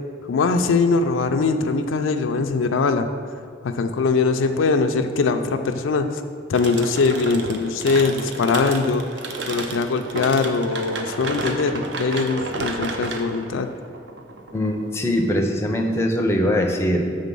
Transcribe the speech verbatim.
¿Cómo vas a ir a robarme dentro de mi casa y le voy a encender a bala? Acá en Colombia no se puede, a no ser que la otra persona también lo sé, violento de usted, disparando, o lo quiera golpear, o solo entender, que hay en contra de su voluntad. Mm, sí, precisamente eso le iba a decir.